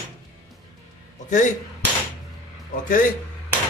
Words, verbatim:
Ok? Ok?